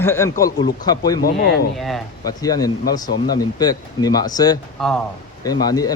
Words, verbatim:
เอ็นก็อุลุกข้าป่วยหมอหมอปะเทียนินมัลสมน้ำมินเป็กนิมาเซอ๋อไอมานี่